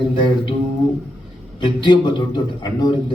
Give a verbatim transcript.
ಇಂದ ಹಿಡಿದು ಪ್ರತಿಯೊಬ್ಬ ದೊಡ್ಡ ದೊಡ್ಡ ಅಣ್ಣವರಿಂದ